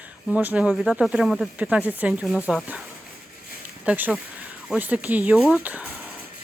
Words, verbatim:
можна його віддати, отримати п'ятнадцять центів назад. Так що ось такий йогурт